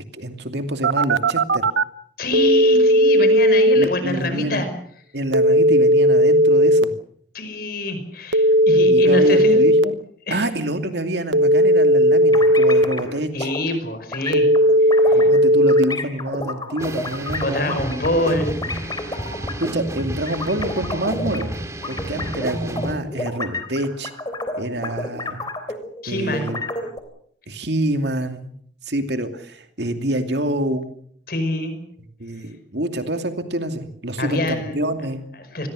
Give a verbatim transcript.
En su tiempo se llamaban los Chester. Sí, sí, venían ahí en la, o en las ramitas. En la ramita y venían adentro de eso. Sí. Y, y, y no sé si... Ah, y lo otro que había bacán eran las láminas, como de Robotech. Sí, pues, sí. Como tú los dibujos animados antiguos también. O Dragon Ball. Escucha, el Dragon Ball lo encuentro más bueno. Porque antes era más eh, Robotech, era... He-Man. Eh, He-Man, sí, pero eh, Tía Joe. Sí. Mucha, todas esas cuestiones así. Los Había... supercampeones.